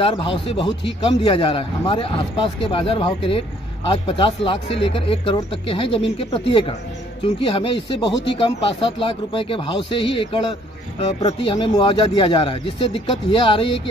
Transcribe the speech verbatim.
बाजार भाव से बहुत ही कम दिया जा रहा है। हमारे आसपास के बाजार भाव के रेट आज पचास लाख से लेकर एक करोड़ तक के हैं जमीन के प्रति एकड़। क्योंकि हमें इससे बहुत ही कम पाँच सात लाख रुपए के भाव से ही एकड़ प्रति हमें मुआवजा दिया जा रहा है, जिससे दिक्कत यह आ रही है कि